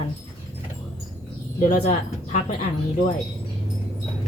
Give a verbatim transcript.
เดี๋ยวเราจะพักในอ่างนี้ด้วย